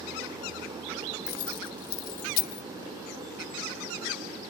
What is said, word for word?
(no speech)